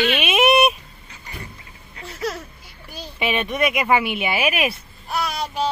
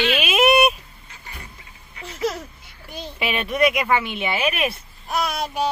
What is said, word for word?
¿Sí? ¿Pero tú de qué familia eres?